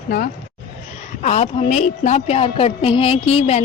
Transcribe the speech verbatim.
ना आप हमें इतना प्यार करते हैं कि